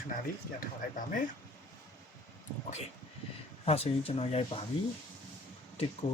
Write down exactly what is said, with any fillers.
ခဏလေးပြန်ထားလိုက်ပါမယ်โอเคအဲဆိုရင်ကျွန်တော်ရိုက်ပါပြီတစ်ကို